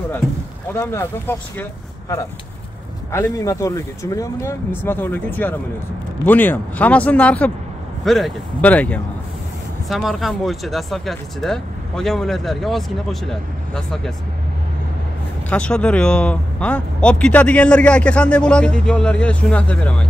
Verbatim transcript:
ko'radi. Odamlarning xohishiga qarab. Alyumin motorligi uch million million, mis motorligi uch yarim million. Buni ham hammasining narxi bir ekan. bir ekan mana. Samarqand bo'yicha dastavkasi ichida qolgan viloyatlarga ozgina qo'shiladi dastavkasiga. Qashqadaryo, ha? Olib ketadiganlarga aka qanday bo'ladi? Ketadiganlarga shu narxda beraman.